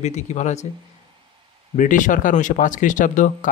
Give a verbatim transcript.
বিবৃতি কি বলা হয়েছে? ব্রিটিশ সরকার উনিশশো পাঁচ খ্রিস্টাব্দ